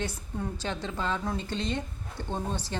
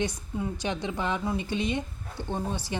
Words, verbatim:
ਇਸ ਚਾਦਰ ਬਾਹਰ ਨੂੰ ਨਿਕਲੀ ਹੈ ਤੇ ਉਹਨੂੰ ਅਸੀਂ